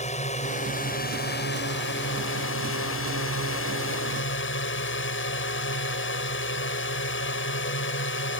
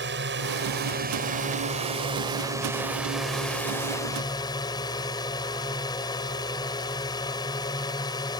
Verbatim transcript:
(no speech)